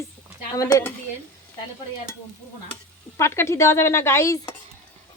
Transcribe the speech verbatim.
আমাদের পাটকাঠি দেওয়া যাবে না গাইজ,